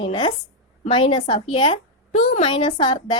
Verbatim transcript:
minus minus of here two minus are there.